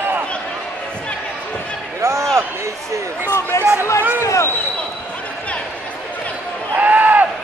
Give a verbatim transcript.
Get up, Mason. Come on, Mason.